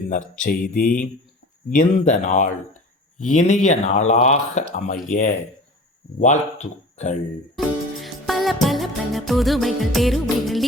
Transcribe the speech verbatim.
நற்செய்தி இந்த நாள் இனிய நாளாக அமைய வாழ்த்துக்கள். பல பல பல புதுமைகள் பெருமைகள்